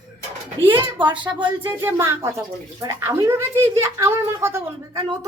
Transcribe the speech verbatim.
দিয়ে বর্ষা বলছে যে মা কথা বলবে, আমি ভেবেছি যে আমার মা কথা বলবে, কারণ ও তো